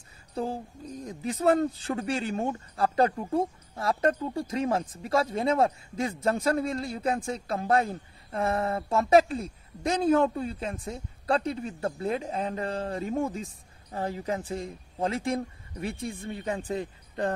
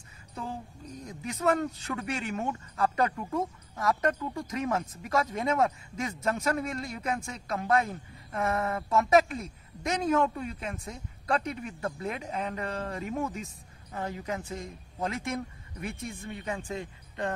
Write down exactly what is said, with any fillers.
So this one should be removed after two to after two to three months, because whenever this junction will, you can say, combine uh, compactly, then you have to, you can say, cut it with the blade and uh, remove this uh, you can say polythene, which is, you can say,